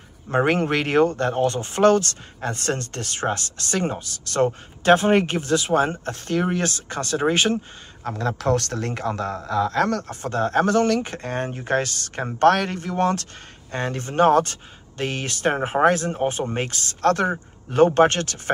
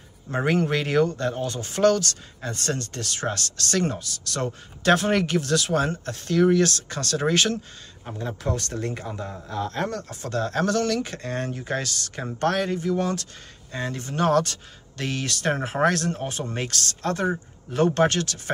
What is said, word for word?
marine radio that also floats and sends distress signals. So definitely give this one a serious consideration. I'm gonna post the link on the uh, for the Amazon link, and you guys can buy it if you want. And if not, the Standard Horizon also makes other low budget